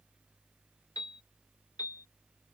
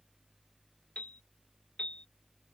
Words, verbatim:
(no speech)